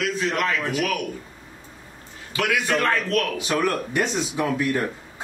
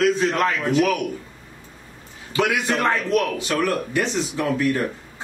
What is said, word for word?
Is it like whoa? But is so it like look, whoa? So look, this is gonna be the